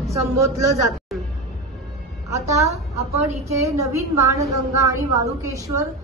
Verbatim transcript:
संबोधलं जातं। आता आपण इथे नवीन बाणगंगा आणि वाळुकेश्वर